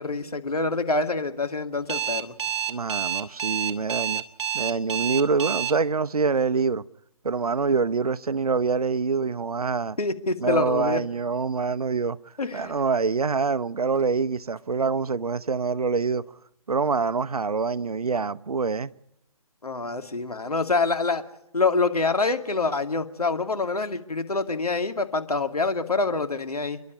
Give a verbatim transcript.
Risa, culo dolor de cabeza que te está haciendo entonces el perro. Mano, sí, me daño. Me dañó un libro. Y bueno, sabes que yo no soy de leer libros. Pero, mano, yo el libro este ni lo había leído. Y, joder, me lo, lo dañó, mano. Yo, bueno, ahí, ajá, nunca lo leí. Quizás fue la consecuencia de no haberlo leído. Pero, mano, ajá, lo dañó y ya, pues. No, sí, mano. O sea, la, la, lo, lo que da rabia es que lo dañó. O sea, uno por lo menos el librito lo tenía ahí para pantajopear lo que fuera, pero lo tenía ahí.